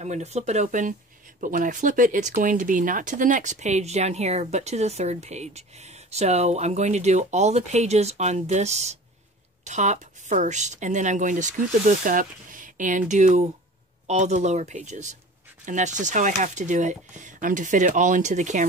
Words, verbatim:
I'm going to flip it open, but when I flip it, it's going to be not to the next page down here, but to the third page. So I'm going to do all the pages on this top first, and then I'm going to scoot the book up and do all the lower pages. And that's just how I have to do it um, to fit it all into the camera.